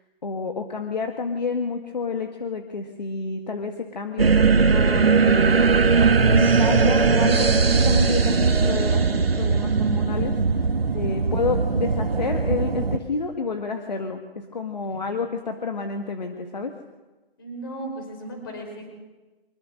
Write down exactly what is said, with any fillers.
O o cambiar también mucho el hecho de que si tal vez se cambia mucho, eh, en algo en algo específicamente de la textura de bastantes problemas hormonales, eh, puedo deshacer el el tejido y volver a hacerlo. Es como algo que está permanentemente, ¿sabes? No, pues eso me parece